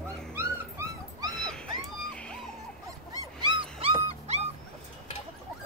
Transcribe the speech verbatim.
(no speech)